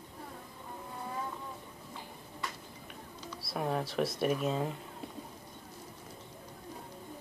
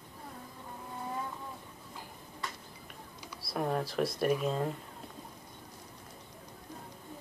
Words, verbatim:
So I'm going to twist it again.